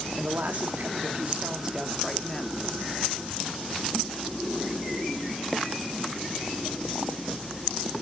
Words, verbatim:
And the last is coming with these sounds just right now.